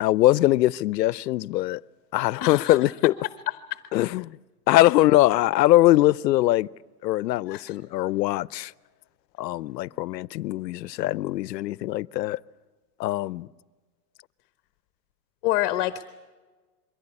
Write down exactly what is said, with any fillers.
I was gonna give suggestions, but I don't really. I don't know. I, I don't really listen to like, or not listen, or watch, um, like romantic movies or sad movies or anything like that. Um, Or like